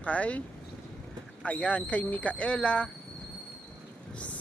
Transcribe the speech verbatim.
Kay, ayan, kay Micaela